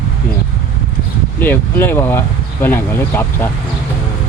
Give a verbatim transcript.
เนี่ยเรียกเลยบอกว่าวันนั้นก็เลยกลับซะ